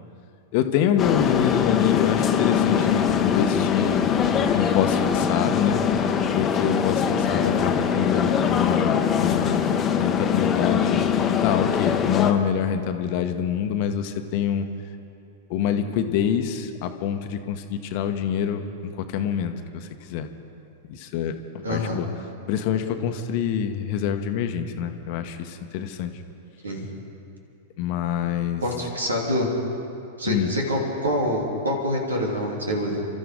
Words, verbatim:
Eu tenho meu amigo também, eu acho interessante esse eu posso passar, né? Eu posso passar tá, ok, não é a melhor rentabilidade do mundo, mas você tem um, uma liquidez a ponto de conseguir tirar o dinheiro em qualquer momento que você quiser. Isso é a parte uhum. boa. Principalmente para construir reserva de emergência, né? Eu acho isso interessante. Sim. Mas... Posso fixar tudo? Você, você, qual, qual corretora não você usa?